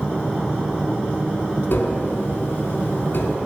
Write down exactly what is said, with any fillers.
(no speech)